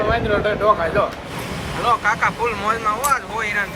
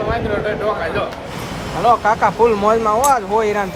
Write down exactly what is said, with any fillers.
હાલો કાકા ફૂલ મોજમાં હોવા જ હોય ઈરાન